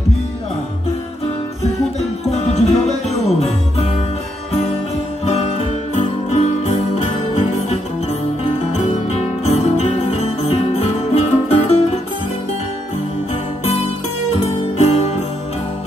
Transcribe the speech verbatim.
Segundo encontro de violeiro.